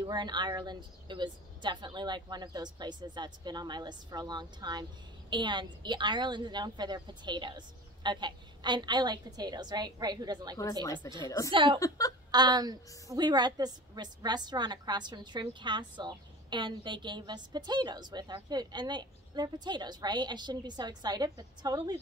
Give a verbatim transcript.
We were in Ireland. It was definitely like one of those places that's been on my list for a long time. And Ireland is known for their potatoes. Okay. And I like potatoes, right? Right? Who doesn't like Who potatoes? Who doesn't like potatoes? So um, we were at this res restaurant across from Trim Castle, and they gave us potatoes with our food. And they, they're potatoes, right? I shouldn't be so excited, but totally